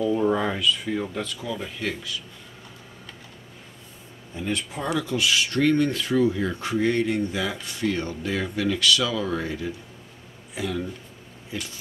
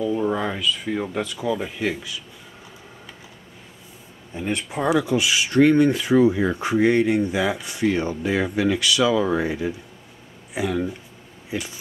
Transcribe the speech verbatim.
polarized field. That's called a Higgs. And there's particles streaming through here creating that field. They have been accelerated, and it